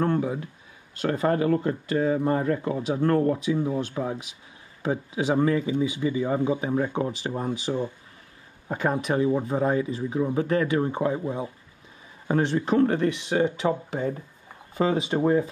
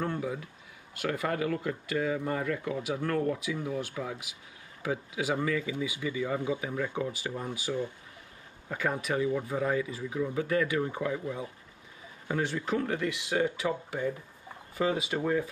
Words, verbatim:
numbered, so if I had a look at uh, my records I'd know what's in those bags, but as I'm making this video I haven't got them records to hand, so I can't tell you what varieties we're growing, but they're doing quite well. And as we come to this uh, top bed furthest away